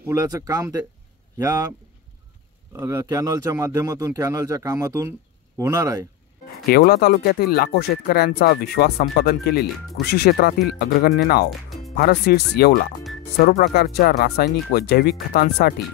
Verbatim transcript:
पुलाचं काम ते ह्या कॅनॉलच्या माध्यमातून कॅनॉलच्या कामातून होणार आहे। येवला तालुक्यातील लाखो शेतकऱ्यांचा विश्वास संपादन केलेले कृषी क्षेत्रातील अग्रगण्य नाव भारत सीड्स येवला सर्व प्रकारच्या रासायनिक व जैविक खतांसाठी